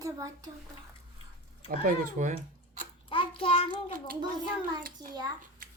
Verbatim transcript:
저 맞춰봐. 아빠 이거 좋아해? 나 그냥 한 게 무슨 맛이야?